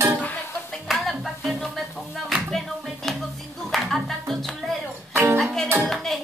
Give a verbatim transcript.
No me corten alas para que no me pongan freno. Me llego sin duda a tanto chulero, a querer